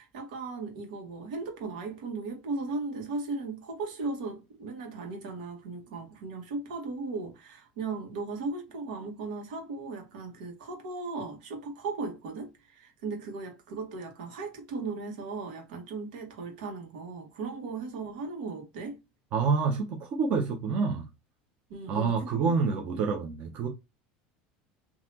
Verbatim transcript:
약간 이거 뭐 핸드폰 아이폰도 예뻐서 샀는데 사실은 커버 씌워서 맨날 다니잖아. 그러니까 그냥 쇼파도 그냥 너가 사고 싶은 거 아무거나 사고 약간 그 커버, 쇼파 커버 있거든? 근데 그거 약, 그것도 약간 화이트 톤으로 해서 약간 좀 때 덜 타는 거 그런 거 해서 하는 건 어때? 아, 슈퍼 커버가 있었구나. 응, 응. 아, 그, 그거는 내가 못 알아봤네. 그거,